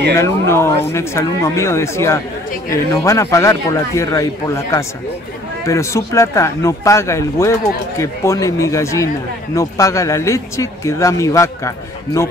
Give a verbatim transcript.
Un alumno, un exalumno mío decía, eh, nos van a pagar por la tierra y por la casa, pero su plata no paga el huevo que pone mi gallina, no paga la leche que da mi vaca, no